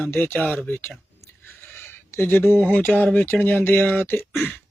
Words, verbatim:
ਜਾਂਦੇ ਚਾਰ ਵੇਚਣ। ਤੇ ਜਦੋਂ ਉਹ ਚਾਰ ਵੇਚਣ ਜਾਂਦੇ ਆ ਤੇ